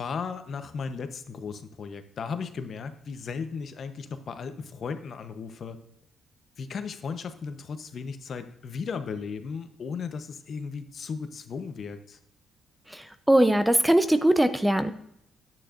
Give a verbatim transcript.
War nach meinem letzten großen Projekt. Da habe ich gemerkt, wie selten ich eigentlich noch bei alten Freunden anrufe. Wie kann ich Freundschaften denn trotz wenig Zeit wiederbeleben, ohne dass es irgendwie zu gezwungen wirkt? Oh ja, das kann ich dir gut erklären.